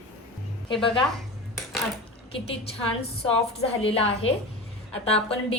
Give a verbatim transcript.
हे बघा किती छान सॉफ्ट झालेला आहे. आता आपण